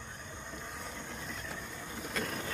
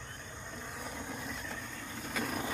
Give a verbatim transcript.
(no speech)